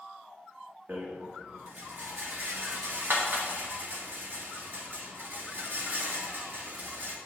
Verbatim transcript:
(no speech)